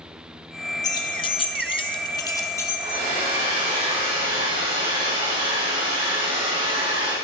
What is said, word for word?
(no speech)